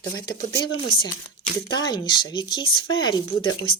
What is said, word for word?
Давайте подивимося детальніше, в якій сфері буде ось